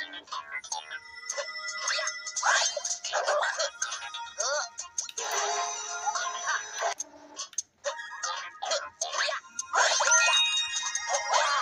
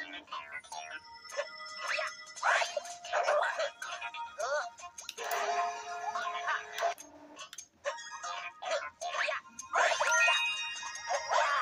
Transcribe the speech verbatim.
(no speech)